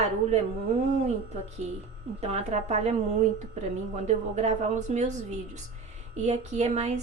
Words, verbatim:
O barulho é muito aqui, então atrapalha muito pra mim quando eu vou gravar os meus vídeos. E aqui é mais